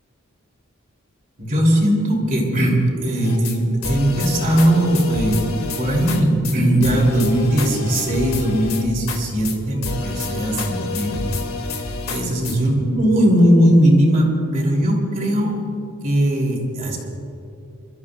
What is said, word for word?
Yo siento que eh, he empezado eh, por ahí, ya en dos mil dieciséis, dos mil diecisiete, empecé a sentir esa sensación muy, muy, muy mínima, pero yo creo que